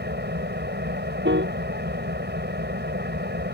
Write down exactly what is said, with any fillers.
(no speech)